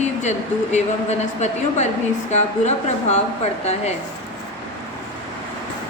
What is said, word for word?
जीव जंतु एवं वनस्पतियों पर भी इसका बुरा प्रभाव पड़ता है।